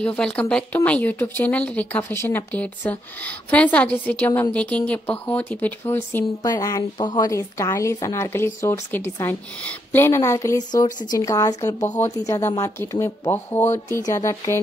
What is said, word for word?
Welcome back to my YouTube channel Rekha fashion updates. Friends, आज इस video में हम देखेंगे बहुत ही ब्यूटीफुल, सिंपल एंड बहुत ही स्टाइलिश अनारकली सूट्स के डिजाइन। प्लेन अनारकली सूट्स जिनका आजकल बहुत ही ज्यादा मार्केट में बहुत ही ज्यादा ट्रेंड